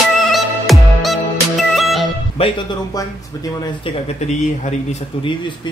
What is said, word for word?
Baik tuan-tuan dan puan, seperti mana saya cakapkan tadi, hari ini satu review